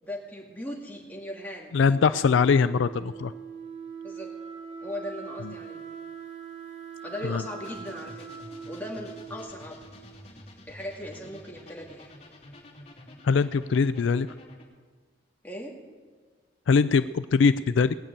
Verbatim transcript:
لن تحصل عليها مرة أخرى. بالظبط، هو ده اللي أنا قصدي عليه. وده بيبقى صعب جدا على فكرة، وده من أصعب الحاجات اللي الإنسان ممكن يبتلى بيها. هل أنت ابتليت بذلك؟ إيه؟ هل أنت ابتليت بذلك؟